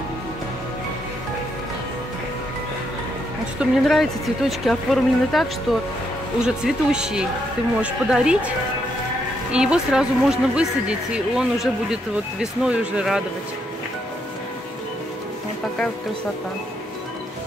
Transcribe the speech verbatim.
Вот что мне нравится, цветочки оформлены так, что уже цветущий ты можешь подарить, и его сразу можно высадить, и он уже будет вот весной уже радовать. Вот такая вот красота.